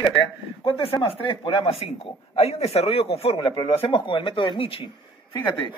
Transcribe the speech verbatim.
Fíjate, ¿eh? ¿Cuánto es A más tres por A más cinco? Hay un desarrollo con fórmula, pero lo hacemos con el método del Michi. Fíjate,